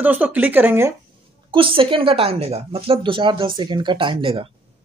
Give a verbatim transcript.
दोस्तों क्लिक करेंगे, कुछ सेकंड का टाइम लेगा, मतलब दो चार दस सेकंड का टाइम लेगा।